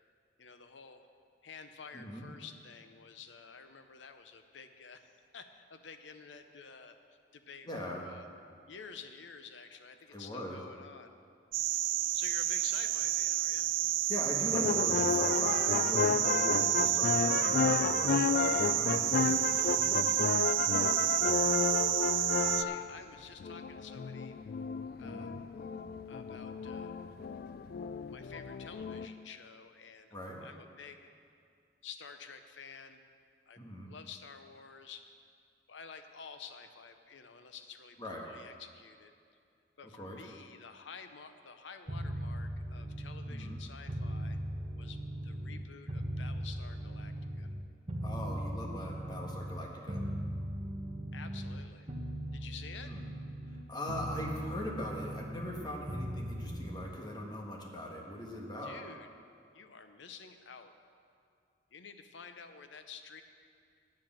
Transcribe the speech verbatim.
You know, the whole hand-fired Mhm. first thing was, uh, I remember that was a big, uh, a big internet, uh, debate for, uh, Yeah. years and years, actually. I think It it's still was. going on. So you're a big sci-fi fan, are you? Yeah, I do like a little bit of sci-fi. I like the political stuff. See, I was just talking to somebody, uh, about, uh, my favorite television show, and Right. I'm a big Star Trek fan. I Mhm. love Star Wars. I like all sci-fi, you know, unless it's really Right. poorly executed. But Of for course. me, the high mar the high watermark of television Mhm. sci-fi was the reboot of Battlestar Galactica. Oh, you love Bat Battlestar Galactica. Absolutely. Did you see it? Hmm. Uh, I've heard about it. I've never found anything interesting about it 'cause I don't know much about it. What is it about? Dude, you are missing out. You need to find out where that stream